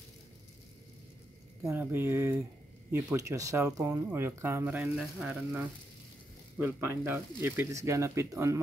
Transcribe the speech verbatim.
Gonna be you, you put your cell phone or your camera in there. I don't know. We'll find out if it is gonna fit on my